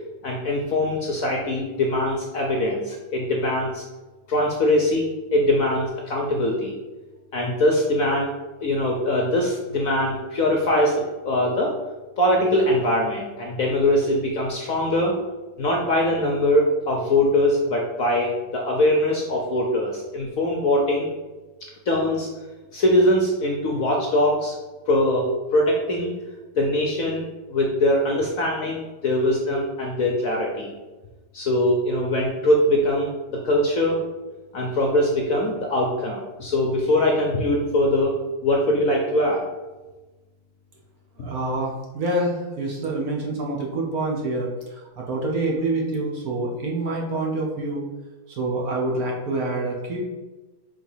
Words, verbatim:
An informed society demands evidence, it demands transparency, it demands accountability. And this demand, you know, uh, this demand purifies the, uh, the political environment, and democracy becomes stronger not by the number of voters but by the awareness of voters. Informed voting turns citizens into watchdogs, pro- protecting the nation with their understanding, their wisdom, and their clarity. So, you know, when truth become the culture and progress become the outcome. So, before I conclude further, what would you like to add? Uh, well, you s- mentioned some of the good points here. I totally agree with you. So, in my point of view, so I would like to add, keep